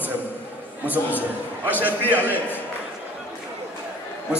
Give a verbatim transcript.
Muslim. Muslim. I said be alert.